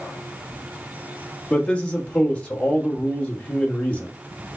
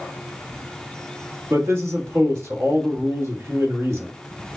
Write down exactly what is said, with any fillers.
But this is opposed to all the rules of human reason.